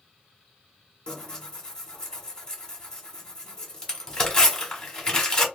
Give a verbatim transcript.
(no speech)